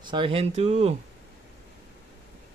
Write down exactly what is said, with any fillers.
Sargento!